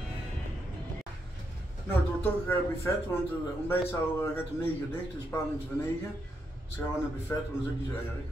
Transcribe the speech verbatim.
Nou, het wordt toch uh, buffet, want het ontbijtzaal uh, gaat om negen uur dicht, dus een paar minuten voor negen. Dus gaan we naar het buffet, want dat is ook niet zo erg.